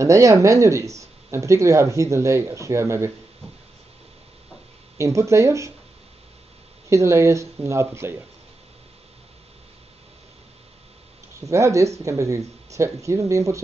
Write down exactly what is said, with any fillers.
And then you have memories, and particularly you have hidden layers. You have maybe input layers, hidden layers, and an output layer. So if you have this, you can basically give them the input